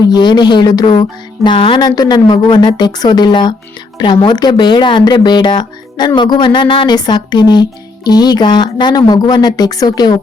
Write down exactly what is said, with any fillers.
ಏನೇ ಹೇಳಿದ್ರು ನಾನಂತೂ ನನ್ನ ಮಗುವನ್ನ ತೆಗ್ಸೋದಿಲ್ಲ. ಪ್ರಮೋದ್ಗೆ ಬೇಡ ಅಂದ್ರೆ ಬೇಡ, ನನ್ನ ಮಗುವನ್ನ ನಾನೇ ಸಾಕ್ತೀನಿ. ಈಗ ನಾನು ಮಗುವನ್ನ ತೆಗ್ಸೋಕೆ